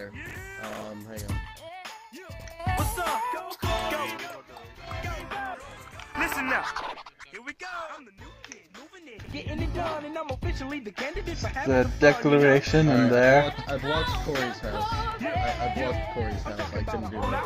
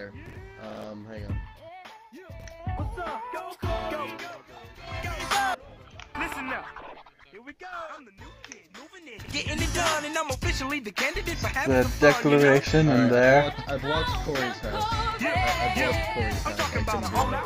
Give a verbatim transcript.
Um, hang on. What's up? Go, go, go, go, go. Listen now. Here we go. I'm the new kid moving in, getting it done, and I'm officially the candidate for having the declaration in right, there. I've watched Corey's house. I, I've watched Corey's house. I couldn't do it.